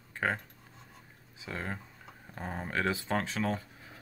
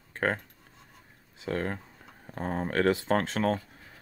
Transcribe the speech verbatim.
Okay, so um, it is functional.